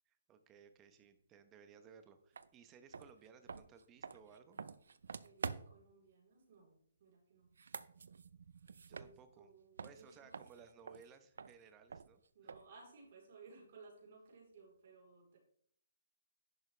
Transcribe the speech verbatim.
Ok, ok, sí, te- deberías de verlo. ¿Y series colombianas de pronto has visto o algo? Series colombianas, no, mira que no. Yo Series tampoco. Pues, o colombianas, sea, como las novelas generales, ¿no? no, ah, sí, pues obvio, con las que uno creció, pero